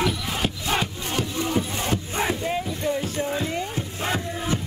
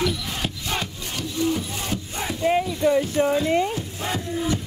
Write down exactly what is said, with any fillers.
There you go, Shawnee.